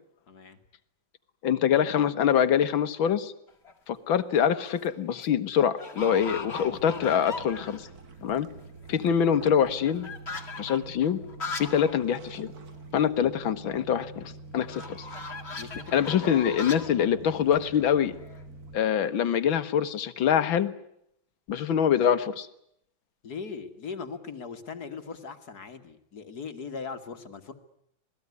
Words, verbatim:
تمام. انت جالك خمس، انا بقى جالي خمس فرص، فكرت عارف الفكره بسيط بسرعه اللي هو ايه، وخ- واخترت ادخل الخمسه. تمام. في اتنين منهم طلعوا وحشين فشلت فيهم، في ثلاثه نجحت فيهم، فانا الثلاثه خمسه انت واحد خمسه، انا كسبت اصلا. انا بشوف ان الناس اللي اللي بتاخد وقت طويل قوي آه لما يجي لها فرصه شكلها حلو، بشوف ان هم بيضيعوا الفرصه. ليه ليه ما ممكن لو استنى يجيله فرصه احسن عادي؟ ليه ليه ليه ضيع الفرصه؟ ما الفرصه